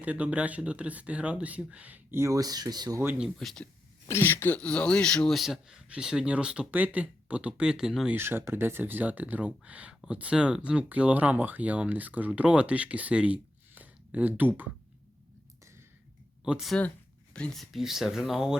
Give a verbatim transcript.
добряче до тридцяти градусів. І ось що сьогодні, бачите, трішки залишилося, що сьогодні розтопити, потопити, ну і ще прийдеться взяти дров. Оце, ну, в кілограмах я вам не скажу. Дрова трішки сирі. Дуб. Оце, в принципі, і все. Вже наговорив.